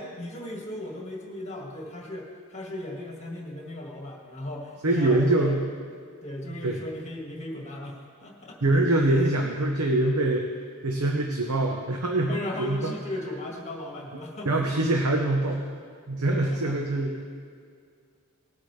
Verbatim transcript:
你这么一说，我都没注意到，对，他是他是演那个餐厅里面那个老板，然后所以有人就对，就跟你说你可以你可以滚蛋了。有人就联想说这个人被被选举举报了，然后然后然后就去这个酒吧去当老板去了，然后脾气还这么暴，真的真的是。